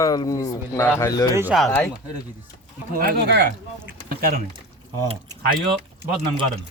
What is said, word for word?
না খাইলে কারণে হ্যাঁ খাইও বদনাম করেন